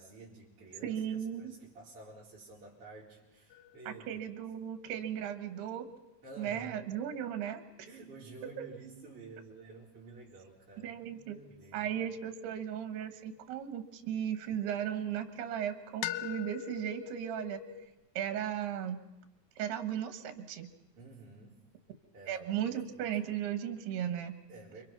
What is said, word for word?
de criança, as coisas Sim, que passava na sessão da tarde. aquele Meu, do que ele engravidou, né? aham. Júnior, né? O Júnior, isso mesmo. Era um filme legal, cara. Gente, Meu Deus. aí as pessoas vão ver assim como que fizeram naquela época um filme desse jeito e olha, era era algo inocente. Uhum. É Era muito algo. diferente de hoje em dia, né? É verdade.